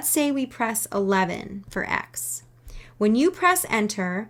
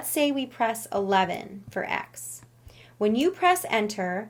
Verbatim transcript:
say we press eleven for x. When you press enter,